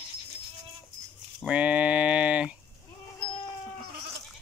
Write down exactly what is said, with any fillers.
Meh.